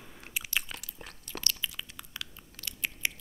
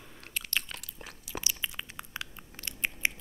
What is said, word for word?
(no speech)